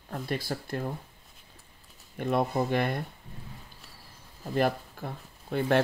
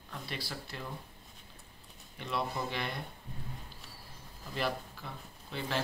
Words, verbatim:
आप देख सकते हो ये लॉक हो गया है। अभी आपका कोई बैक